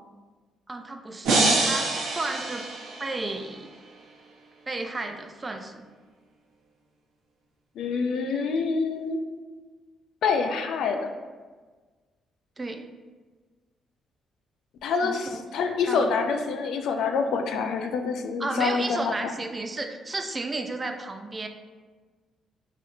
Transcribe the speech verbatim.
啊，他不是，他算是被被害的，算是。嗯，被害的，对，他的他一手拿着行李，一手拿着火柴，还是他的行李啊，没有一手拿行李，是是行李就在旁边。